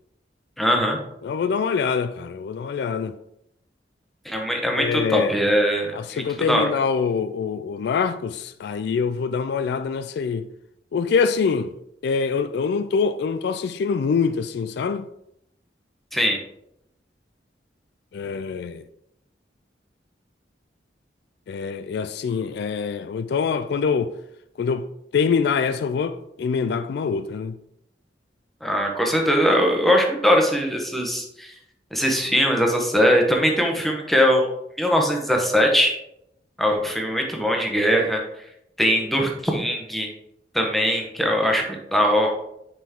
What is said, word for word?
Aham. Eu vou dar uma olhada, cara. Eu vou dar uma olhada. É, mui- é muito top, É, é assim que eu muito da hora. terminar o, o, o Narcos, aí eu vou dar uma olhada nessa aí. Porque assim, é, eu, eu não tô, eu não tô assistindo muito, assim, sabe? Sim. É, é, é assim, é, ou então quando eu, quando eu terminar essa, eu vou emendar com uma outra, né? Ah, com certeza. Eu, eu acho muito da hora esse- esses, esses filmes, essa série. Também tem um filme que é o mil novecentos e dezessete. É um filme muito bom de guerra. Tem Do King também, que eu acho muito da hora.